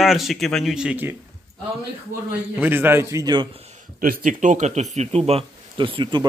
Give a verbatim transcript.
Старщики вонючики. А у них воно є. Вирізають відео то з тіктока, то з ютуба, то з ютуба.